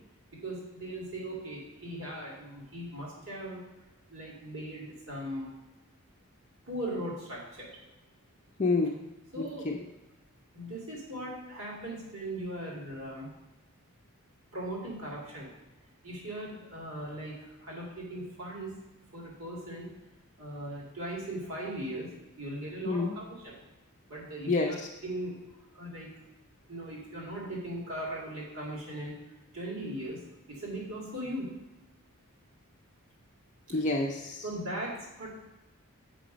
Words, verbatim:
because they'll say, okay, he had he must have like made some poor road structure. Hmm. So Okay. this is what happens when you are um, promoting corruption. If you are uh, like allocating funds for a person uh, twice in five years, you will get a lot of Hmm. corruption. But the, if you are Yes. getting uh, like you know if you are not getting car like commission in twenty years, it's a big loss for you. Yes. So that's what